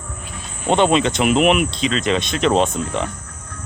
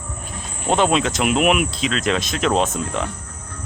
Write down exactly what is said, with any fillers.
오다 보니까 정동원 길을 제가 실제로 왔습니다.